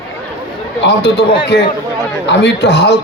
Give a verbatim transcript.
অন্তত পক্ষে আমি একটু হালকা